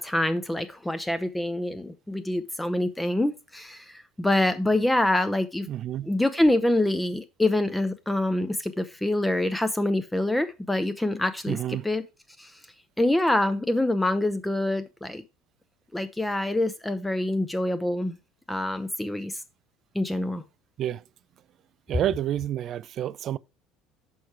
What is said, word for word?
time to like watch everything, and we did so many things. But but yeah, like if Mm-hmm. you can evenly even as, um skip the filler. It has so many filler, but you can actually skip Mm-hmm. it. And yeah, even the manga is good. Like like yeah, it is a very enjoyable um series in general. Yeah. Yeah, I heard the reason they had fil- so